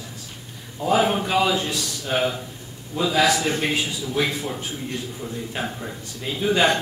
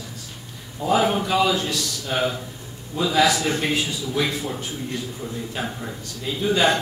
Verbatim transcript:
sense. A lot of oncologists uh, will ask their patients to wait for two years before they attempt pregnancy. They do that